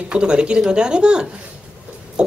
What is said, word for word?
ことができるのであれば